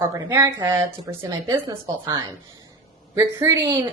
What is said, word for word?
corporate America to pursue my business full time. Recruiting